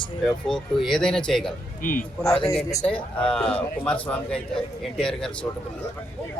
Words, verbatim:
Folk ఏదైనా చేయగలరు. ఏంటంటే కుమారస్వామికి అయితే ఎన్టీఆర్ గారి సూటబుల్,